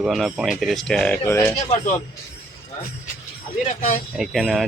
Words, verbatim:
পঁয়ত্রিশ টাকা করে এখানে